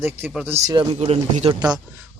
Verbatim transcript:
দেখতে পাচ্ছেন ceramic wooden ভিতরটা